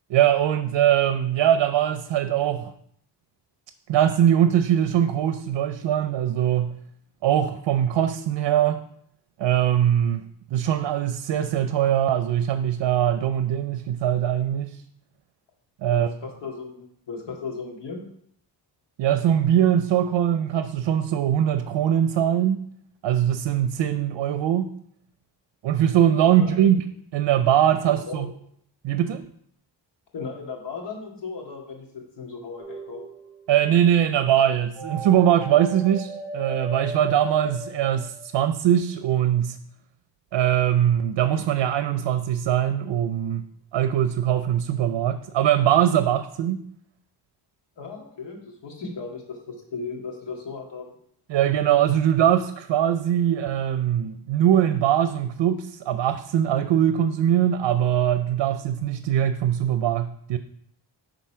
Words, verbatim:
Ja, und ähm, ja, da war es halt auch, da sind die Unterschiede schon groß zu Deutschland, also auch vom Kosten her. Ähm, das ist schon alles sehr, sehr teuer. Also ich habe mich da dumm und dämlich gezahlt eigentlich. Äh, Was kostet da so, ein- was kostet da so ein Bier? ja, so ein Bier in Stockholm kannst du schon so hundert Kronen zahlen. Also das sind zehn Euro. Und für so einen Long Ja. Drink in der Bar zahlst du, wie bitte? In der, in der Bar dann und so, oder wenn ich es jetzt im Supermarkt einkaufe? Äh, nee, nee, in der Bar jetzt. Im Supermarkt weiß ich nicht, äh, weil ich war damals erst zwanzig und ähm, da muss man ja einundzwanzig sein, um Alkohol zu kaufen im Supermarkt. Aber im Bar ist es ab achtzehn. Ah, okay, das wusste ich gar nicht, dass, das, die- dass die das so handhaben. Ja, genau. Also du darfst quasi ähm, nur in Bars und Clubs ab achtzehn Alkohol konsumieren, aber du darfst jetzt nicht direkt vom Supermarkt dir.